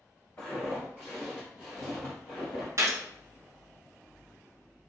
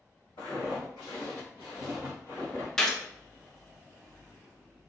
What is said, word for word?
(no speech)